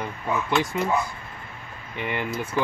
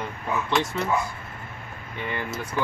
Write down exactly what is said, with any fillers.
replacements, and let's go